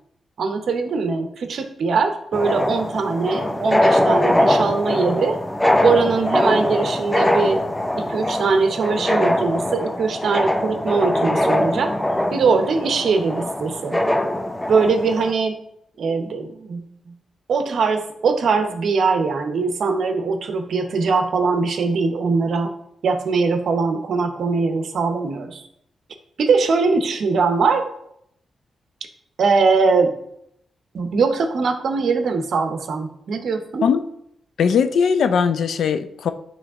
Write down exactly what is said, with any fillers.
Anlatabildim mi? Küçük bir yer, böyle on tane, on beş tane duş alma yeri. Oranın hemen girişinde bir iki üç tane çamaşır makinesi, iki üç tane kurutma makinesi olacak. Bir de orada iş yeri listesi. Böyle bir hani e, o tarz o tarz bir yer yani. İnsanların oturup yatacağı falan bir şey değil. Onlara yatma yeri falan, konaklama yeri sağlamıyoruz. Bir de şöyle bir düşüncem var. Ee, yoksa konaklama yeri de mi sağlasam? Ne diyorsun? Onu belediyeyle bence şey ko-